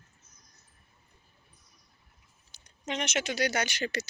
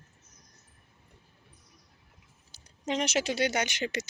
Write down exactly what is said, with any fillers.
Можна ще туди далі піти.